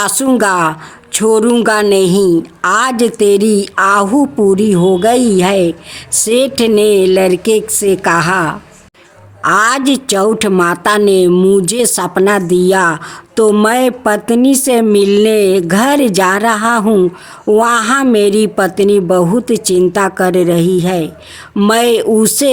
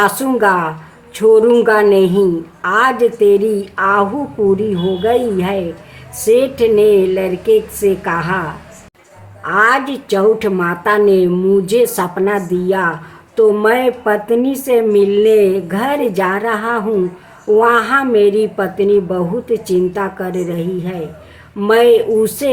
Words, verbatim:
आसूंगा छोड़ूंगा नहीं, आज तेरी आहू पूरी हो गई है। सेठ ने लड़के से कहा, आज चौठ माता ने मुझे सपना दिया तो मैं पत्नी से मिलने घर जा रहा हूँ। वहाँ मेरी पत्नी बहुत चिंता कर रही है। मैं उसे